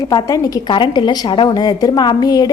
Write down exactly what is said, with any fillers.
பார்த்தா இன்னைக்கு கரண்ட் இல்லை, ஷடவுனு. திரும்ப அம்மி எடு